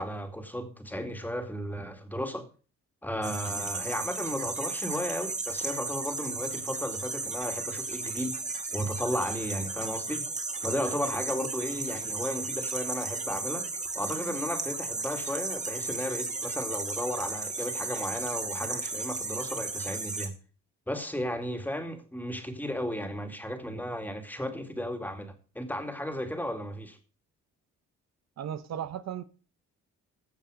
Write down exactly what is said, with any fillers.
على كورسات تساعدني شوية في ال في الدراسة. آآ هي عامةً ما تعتبرش هواية أوي، بس هي تعتبر برضه من هواياتي الفترة اللي فاتت إن أنا باحب أشوف إيه الجديد وأتطلّع عليه يعني فاهم قصدي؟ فده يعتبر حاجة برضه إيه، يعني هواية مفيدة شوية إن أنا باحب أعملها، وأعتقد إن أنا ابتديت أحبها شوية بحيث إن هي بقيت مثلًا لو بادوّر على إجابة حاجة معيّنة وحاجة مش لاقيها في الدراسة بقت تساعدني فيها. بس يعني فاهم، مش كتير أوي يعني ما فيش حاجات منها يعني ما فيش هوايات مفيدة أوي باعملها. أنت عندك حاجة زي كده والّا ما فيش؟ انا صراحة